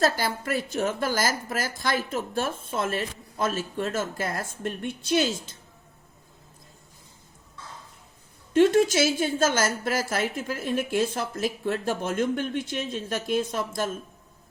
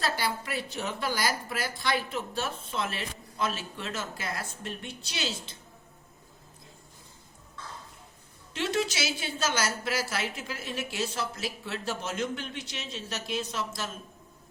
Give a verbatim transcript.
the temperature, the length, breadth, height of the solid or liquid or gas will be changed. Due to change in the length, breadth, height, in the case of liquid, the volume will be changed. In the case of the